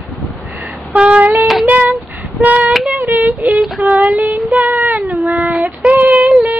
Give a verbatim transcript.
falling down, wondering is falling down my feeling.